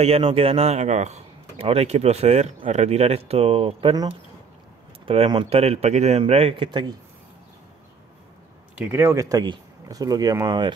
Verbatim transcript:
Ya no queda nada acá abajo. Ahora hay que proceder a retirar estos pernos para desmontar el paquete de embrague que está aquí, que creo que está aquí. Eso es lo que vamos a ver.